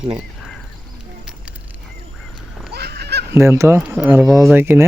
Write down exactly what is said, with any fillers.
দেন তো আর পাওয়া যায় কিনা।